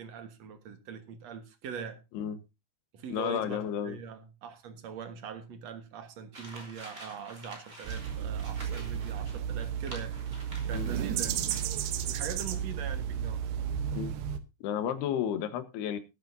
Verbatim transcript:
ألف التالت مية ألف كده يعني. امم وفي لا لا جوائز بقى جامد اللي أوي. هي احسن سواق مش عارف مية ألف، احسن تيم ميديا آه، قصدي عشرة آلاف، آه، احسن ميديا عشرة آلاف كده يعني. كانت لذيذه يعني، من الحاجات المفيده يعني في الجامعه. مم. انا برضو دخلت يعني